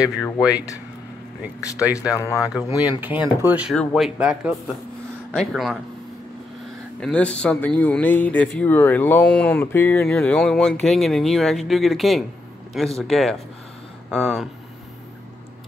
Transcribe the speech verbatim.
heavier weight, it stays down the line, because wind can push your weight back up the anchor line. And this is something you will need if you are alone on the pier and you're the only one kinging and you actually do get a king. This is a gaff. Um,